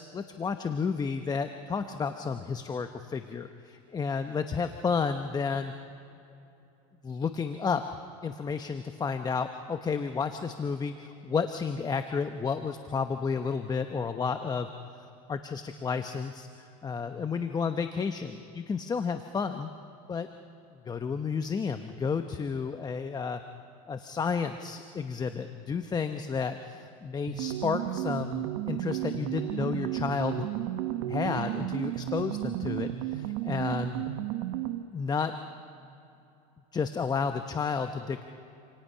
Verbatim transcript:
let's watch a movie that talks about some historical figure, and let's have fun then looking up information to find out, okay, we watched this movie, what seemed accurate, what was probably a little bit or a lot of artistic license. Uh, and when you go on vacation, you can still have fun, but go to a museum, go to a, uh, a science exhibit, do things that may spark some interest that you didn't know your child had until you exposed them to it, and not just allow the child to dictate